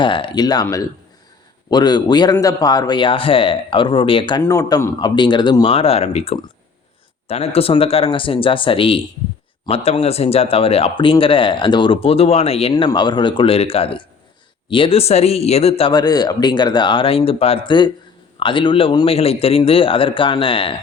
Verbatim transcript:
இல்லாமல் ஒரு உயர்ந்த பார்வையாக அவர்களுடைய கண்ணோட்டம் அப்படிங்கிறது மாற ஆரம்பிக்கும். தனக்கு சொந்தக்காரங்க செஞ்சால் சரி, மற்றவங்க செஞ்சால் தவறு அப்படிங்கிற அந்த ஒரு பொதுவான எண்ணம் அவர்களுக்குள் இருக்காது. எது சரி எது தவறு அப்படிங்கிறத ஆராய்ந்து பார்த்து அதில் உள்ள உண்மைகளை தெரிந்து அதற்கான